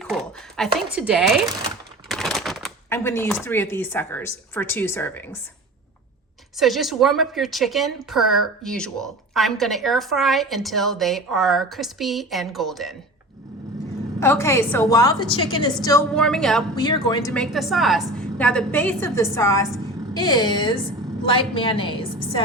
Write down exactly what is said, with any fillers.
cool. I think today I'm going to use three of these suckers for two servings. So just warm up your chicken per usual. I'm going to air fry until they are crispy and golden. Okay, so while the chicken is still warming up, we are going to make the sauce. Now the base of the sauce is light mayonnaise. So